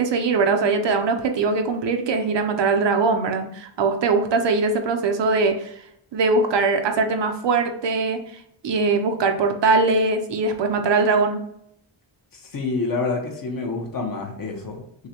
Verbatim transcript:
seguir, ¿verdad? O sea, ella te da un objetivo que cumplir, que es ir a matar al dragón, ¿verdad? A vos te gusta seguir ese proceso de, de buscar hacerte más fuerte y eh, buscar portales y después matar al dragón. Sí, la verdad que sí me gusta más eso.